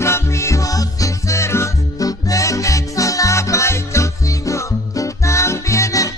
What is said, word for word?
(no speech)